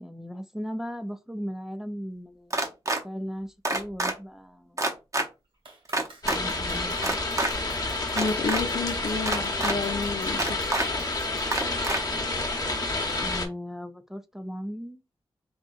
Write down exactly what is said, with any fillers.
يعني باحس إن أنا بقى باخرج من عالم الواقع اللي أنا عايشة فيه وأروح بقى هو ايه اللي فيها يعني آه، افاتار طبعا